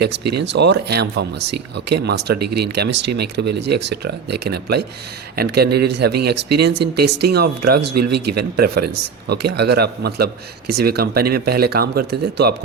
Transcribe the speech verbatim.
experience or M Pharmacy, okay, master degree in chemistry, microbiology, etc. they can apply, and candidates having experience in testing of drugs will be given preference, okay. अगर आप मतलब किसी भी company में पहले काम करते थे तो आपको